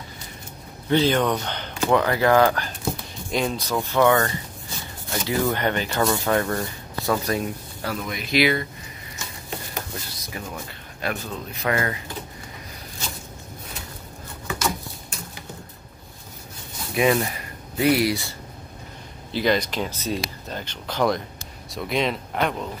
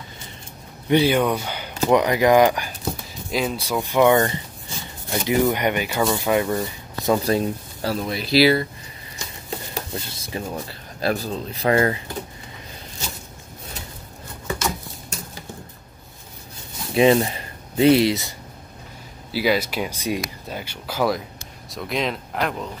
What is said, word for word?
video of what I got in so far. I do have a carbon fiber something on the way here, which is going to look absolutely fire. Again, these, you guys can't see the actual color. So again, I will